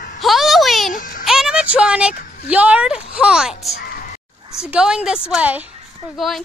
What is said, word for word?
Halloween animatronic yard haunt. So going this way, we're going